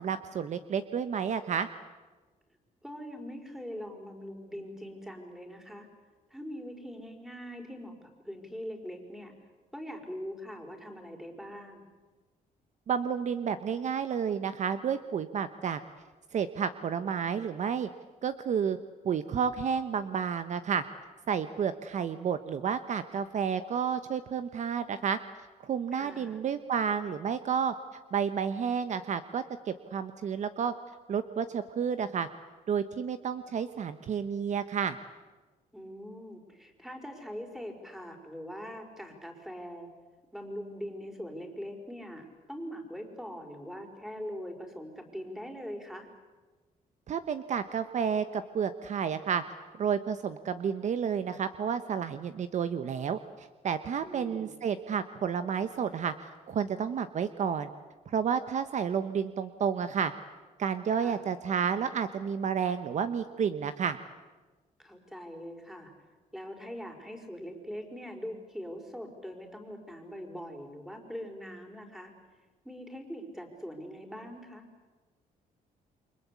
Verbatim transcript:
รับส่วนเล็กๆด้วยไหมอะคะก็ยังไม่เคยลองบำรุงดินจริงจังเลยนะคะ ถ้ามีวิธีง่ายๆที่เหมาะกับพื้นที่เล็กๆเนี่ยก็อยากรู้ค่ะว่าทำอะไรได้บ้างบำรุงดินแบบง่ายๆเลยนะคะด้วยปุ๋ยหมักจากเศษผักผลไม้หรือไม่ก็คือปุ๋ยคอกแห้งบางๆอะค่ะใส่เปลือกไข่บดหรือว่ากากกาแฟก็ช่วยเพิ่มธาตุนะคะคลุมหน้าค่ะดินด้วยฟางหรือไม่ก็ใบไม้แห้งอะค่ะก็จะเก็บความชื้นแล้วก็ลดวัชพืชอะค่ะโดยที่ไม่ต้องใช้สารเคมีอะค่ะ อืมถ้าจะใช้เศษผักหรือว่ากากกาแฟบำรุงดินในสวนเล็กๆเนี่ยต้องหมักไว้ก่อนหรือว่าแค่โรยผสมกับดินได้เลยคะถ้าเป็นกากกาแฟกับเปลือกไข่อะค่ะโรยผสมกับดินได้เลยนะคะเพราะว่าสลายในตัวอยู่แล้วแต่ถ้าอืเป็นมเศษผักผลไม้สดอะค่ะควรจะต้องหมักไว้ก่อนเพราะว่าถ้าใส่ลงดินตรงๆอะค่ะการย่อยค่ะ อาจจะช้าแล้วอาจจะมีแมลงหรือว่ามีกลิ่นนะคะ เข้าใจเลยค่ะ แล้วถ้าอยากให้สวนเล็กๆเนี่ยดูเขียวสดโดยไม่ต้องรดน้ำบ่อยๆหรือว่าเปลืองน้ำล่ะคะมีเทคนิคจัดสวนยังไงบ้างคะ